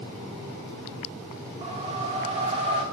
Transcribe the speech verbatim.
(no speech)